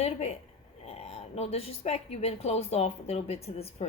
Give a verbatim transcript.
little bit, uh, no disrespect, you've been closed off a little bit to this person.